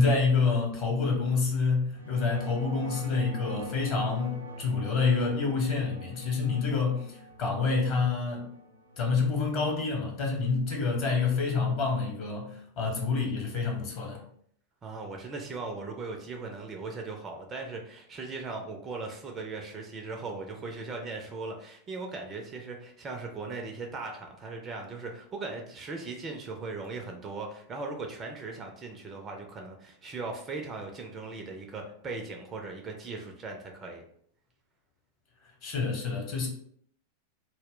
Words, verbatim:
在一个头部的公司，又在头部公司的一个非常主流的一个业务线里面，其实您这个岗位它咱们是不分高低的嘛，但是您这个在一个非常棒的一个呃组里也是非常不错的。啊，我真的希望我如果有机会能留下就好了。但是实际上，我过了四个月实习之后，我就回学校念书了。因为我感觉其实像是国内的一些大厂，它是这样，就是我感觉实习进去会容易很多，然后如果全职想进去的话，就可能需要非常有竞争力的一个背景或者一个技术栈才可以。是的，是的，这是